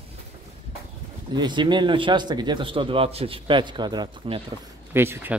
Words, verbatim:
Здесь земельный участок где-то сто двадцать пять квадратных метров. Весь участок.